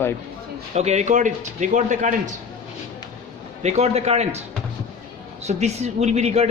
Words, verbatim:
Okay, record it. Record the current. Record the current. So this is, will be recorded.